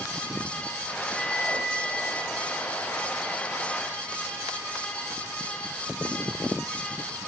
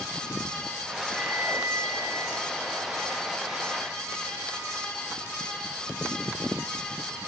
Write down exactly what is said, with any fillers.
(no speech)